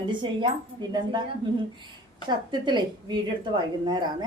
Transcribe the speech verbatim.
എന്ത് ചെയ്യാം. പിന്നെന്താ, സത്യത്തിലേ വീഡിയോ എടുത്ത് വൈകുന്നേരമാണ്.